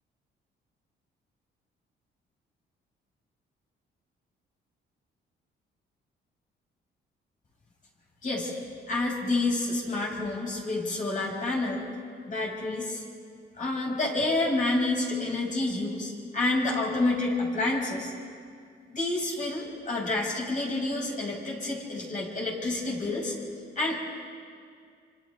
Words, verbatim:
Yes, as these smart homes with solar panel, batteries, uh, the A I managed energy use, and the automated appliances, these will uh, drastically reduce electricity like electricity bills and